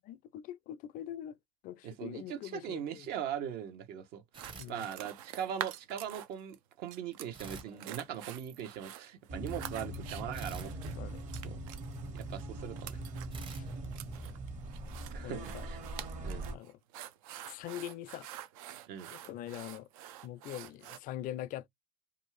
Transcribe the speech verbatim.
結構都会だから学習そう一応近くに飯屋はあるんだけど、そうまあだ近場の近場のコンコンビニ行くにしても別に、ね、中のコンビニ行くにしてもやっぱ荷物あると邪魔だから思ってそうやっぱそうするとねうん、あの三軒にさ、うん、この間あの木曜日三軒だけあって